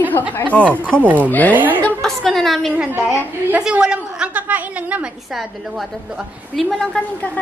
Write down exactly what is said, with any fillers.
Oh, come on, man. Hanggang Pasko na naming handa. Kasi walang, ang kakain lang naman, isa, dalawa, tatlo, ah. Lima lang kaming kakain.